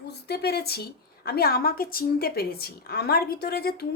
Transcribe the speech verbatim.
বুঝতে পেরেছি, আমি আমাকে চিনতে পেরেছি, আমার ভিতরে যে তুমি